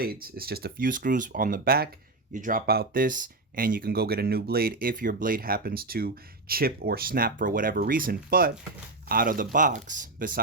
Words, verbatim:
blades. It's just a few screws on the back. You drop out this and you can go get a new blade if your blade happens to chip or snap for whatever reason. But out of the box, besides